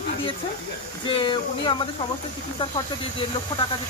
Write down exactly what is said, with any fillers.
দিয়েছেন যে উনি আমাদের সমস্ত চিকিৎসার খরচা দিয়ে দেড় লক্ষ টাকা